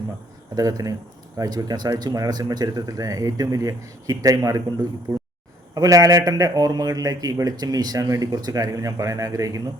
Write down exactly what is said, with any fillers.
അദ്ദേഹത്തിന് കാഴ്ചവെക്കാൻ സാധിച്ചു. മലയാള സിനിമ ചരിത്രത്തിൽ തന്നെ ഏറ്റവും വലിയ ഹിറ്റായി മാറിക്കൊണ്ട് ഇപ്പോഴും. അപ്പോൾ ലാലേട്ടൻ്റെ ഓർമ്മകളിലേക്ക് വെളിച്ചം വീശാൻ വേണ്ടി കുറച്ച് കാര്യങ്ങൾ ഞാൻ പറയാൻ ആഗ്രഹിക്കുന്നു.